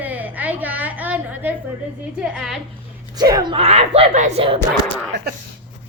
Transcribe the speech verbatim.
I got another fantasy to add to my Flipper Super.